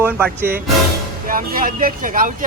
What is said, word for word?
कोण पाठचे? ते आमचे अध्यक्ष गावचे